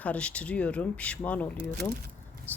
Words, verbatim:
karıştırıyorum. Pişman oluyorum.